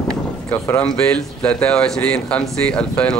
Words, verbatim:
كفرنبل ثلاثة وعشرين خمسة ألفين